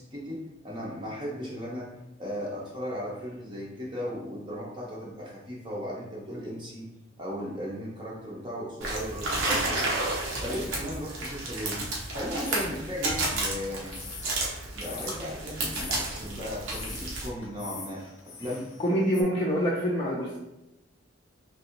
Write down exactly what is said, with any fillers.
سكتي أنا ما أحبش إن أنا آآ أتفرّج على فيلم زي كده والدراما بتاعته هتبقى خفيفة وبعدين أنت بتقول إم سي أو ال الmain character بتاعه قصيّر فلازم كمان الواحد يخش ينام. خلّينا مثلًا نتجه ل لو عايز بقى أفلام أحسن بقى أفلام كوميدي نوعًا ما، أفلام كوميدي ممكن أقول لك فيلم على البرس